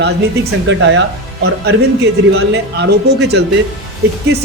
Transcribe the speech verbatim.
राजनीतिक संकट आया और अरविंद केजरीवाल ने आरोपों के चलते इक्कीस